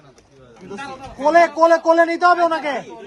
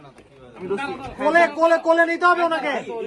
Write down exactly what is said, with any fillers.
কোলে কোলে কোলে নিতে হবে ওনাকে।